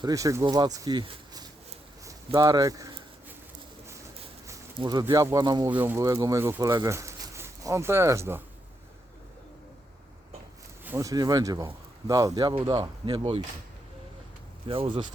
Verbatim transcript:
Rysiek Głowacki, Darek, może Diabła namówią, byłego mojego kolegę. On też da. On się nie będzie bał. Da, diabeł da, nie boi się. Diabeł ze